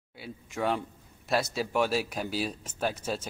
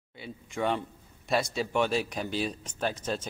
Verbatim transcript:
Drum test body can be stacked